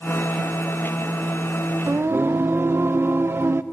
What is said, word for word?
(no speech)